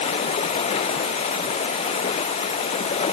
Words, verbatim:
(no speech)